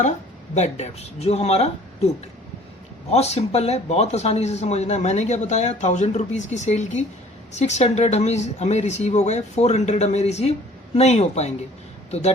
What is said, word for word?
Bad debts जो हमारा डूब गए। बहुत सिंपल है, बहुत आसानी से समझना है। मैंने क्या बताया, थाउजेंड रुपीज की सेल की, सिक्स हंड्रेड हमें हमें रिसीव हो गए, फोर हंड्रेड हमें रिसीव नहीं हो पाएंगे। तो दैट